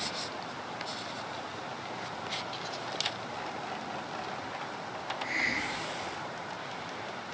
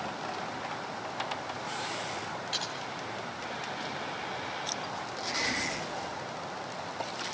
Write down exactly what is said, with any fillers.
(no speech)